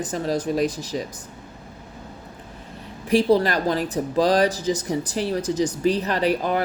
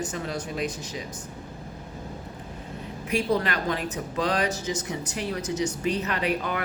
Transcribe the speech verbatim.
some of those relationships. People not wanting to budge, just continuing to just be how they are.